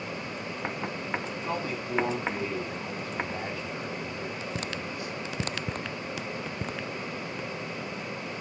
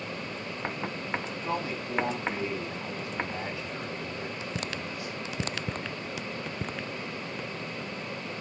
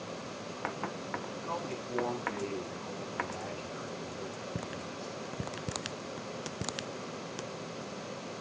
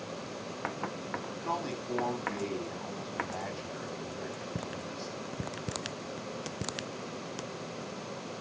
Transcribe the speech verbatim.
can only form a imaginary